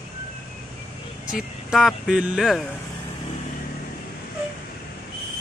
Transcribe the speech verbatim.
Cita Bella.